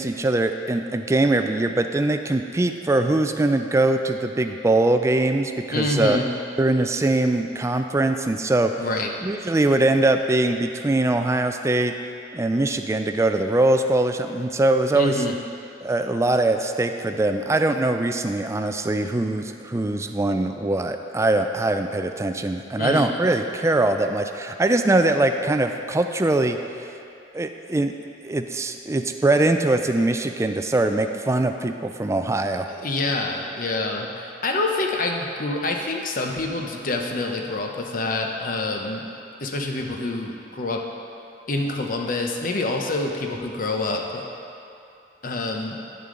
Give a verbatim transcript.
each other in a game every year, but then they compete for who's going to go to the big bowl games because mm-hmm. uh, they're in the same conference. And so right. usually it would end up being between Ohio State and Michigan to go to the Rose Bowl or something. And so it was always mm-hmm. a, a lot at stake for them. I don't know recently, honestly, who's who's won what. I, don't, I haven't paid attention, and mm-hmm. I don't really care all that much. I just know that, like, kind of culturally, it, it It's it's bred into us in Michigan to sort of make fun of people from Ohio. Yeah, yeah. I don't think I grew, I think some people definitely grew up with that, um, especially people who grew up in Columbus. Maybe also people who grow up um,